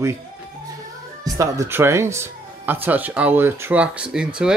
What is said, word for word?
We start the trains, attach our tracks into it.